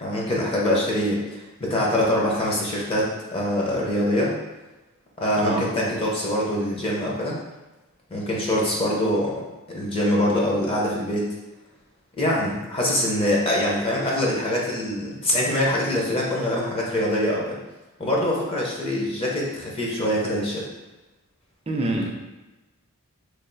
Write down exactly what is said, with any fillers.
يعني ممكن احتاج بقى اشتري بتاع تلات اربع خمس تيشيرتات آه رياضية. آه ممكن اه. تانك توبس برضو للجيم او كده. ممكن شورتس برضو الجيم برضو او القعدة في البيت. يعني حاسس ان يعني فاهم اغلب الحاجات ال تسعين في المية الحاجات اللي هشتريها تكون غالبا حاجات رياضية او كده. وبرضو بفكر اشتري جاكيت خفيف شوية كده للشتا. امم